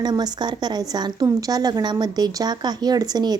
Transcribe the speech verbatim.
नमस्कार करायचा. तुमच्या लग्नामध्ये ज्या काही अडचणी